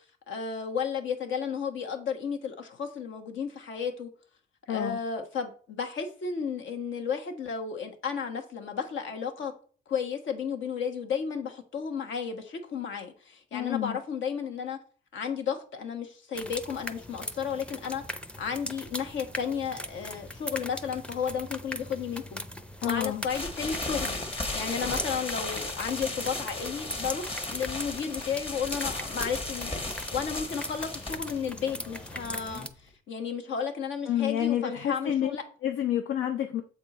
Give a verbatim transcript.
آآ والّا بيتجاهل إن هو بيقدّر قيمة الأشخاص اللي موجودين في حياته. آه. آآ فباحس إن إن الواحد لو إن أنا عن نفسي لمّا باخلق علاقة كويسة بيني وبين ولادي ودايمًا باحطهم معايا، باشركهم معايا، يعني أنا إمم. باعرّفهم دايمًا إن أنا عندي ضغط، أنا مش سايباكم، أنا مش مقصّرة، ولكن أنا عندي الناحية التانية آآ شغل مثلًا، فهو ده ممكن يكون اللي بياخدني منكم، وعلى آه. الصعيد التاني الشغل، يعني أنا مثلًا لو عندي ارتباط عائلي باروح للمدير بتاعي وباقول له أنا معلش وأنا ممكن أخلّص الشغل من البيت، مش ه يعني مش هاقول لك إن أنا مش إمم، هاجي يعني فمش بتحسي هاعمل إن أنتِ شغل، لأ. لازم يكون عندِك